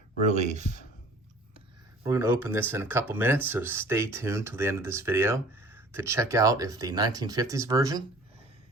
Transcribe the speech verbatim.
relief. We're going to open this in a couple minutes, so stay tuned till the end of this video to check out if the nineteen fifties version